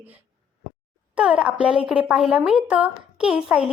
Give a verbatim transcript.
तर आपल्याला इकडे पाहायला मिळतं की सायली